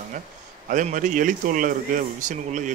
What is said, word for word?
அதே மாதிரி எலித்தோலில் இருக்க விஷனுக்குள்ளே